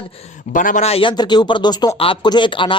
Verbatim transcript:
बना बना यंत्र के ऊपर दोस्तों आपको जो एक अनाज